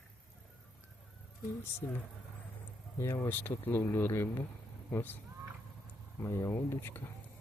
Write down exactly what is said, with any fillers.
Весело. Я ось тут ловлю рибу. Ось моя удочка.